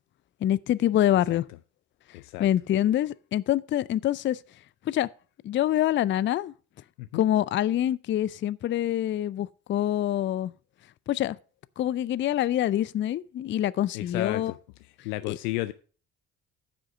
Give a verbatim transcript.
en este tipo de barrio. Exacto, ¿Me exacto. entiendes? Entonces, entonces, pucha, yo veo a la nana Ujú. como alguien que siempre buscó, pucha, como que quería la vida Disney y la Exacto. consiguió. La Y, consiguió.